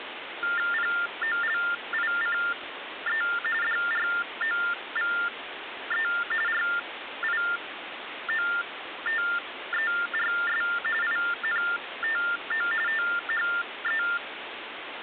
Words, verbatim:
(no speech)